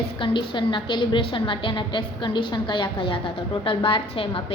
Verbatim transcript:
Test કન્ડિશનના calibration માટેના test condition કયા કયા હતા? તો ટોટલ બાર છે. એમાં